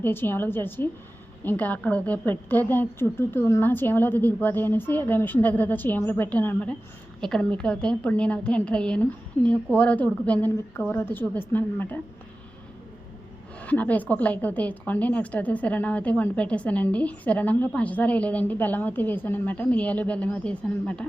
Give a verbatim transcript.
చీమలకు చచ్చి ఇంకా అక్కడ పెడితే దానికి చుట్టూ ఉన్న చీమలు అయితే దిగిపోతాయి అనేసి అక్కడ మిషన్ దగ్గర అయితే చీమలు పెట్టాను అనమాట. ఇక్కడ మీకు అయితే ఇప్పుడు నేను అయితే ఎంటర్ అయ్యాను. నేను కూర అయితే ఉడికిపోయిందని మీకు కూర అయితే చూపిస్తున్నాను అనమాట. నా పేస్కి ఒక లైక్ అయితే వేసుకోండి. నెక్స్ట్ అయితే శరణం అయితే వండి పెట్టేశానండి. శరణంలో పంచదార వేయలేదండి, బెల్లం అయితే వేసాను అనమాట. మిరియాలు బెల్లం అయితే వేసాను అనమాట.